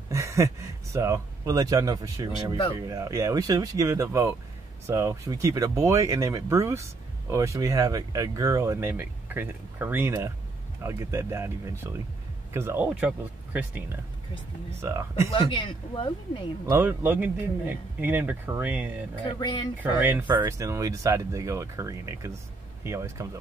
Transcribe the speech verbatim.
So we'll let y'all know for sure we whenever we vote. figure it out. Yeah, we should we should give it a vote. So should we keep it a boy and name it Bruce, or should we have a, a girl and name it Karina? I'll get that down eventually, because the old truck was Christina. Christina. So Logan, Logan named. Lo, Logan did name. He named her Corinne. Right? Corinne. Corinne first, and we decided to go with Karina because he always comes up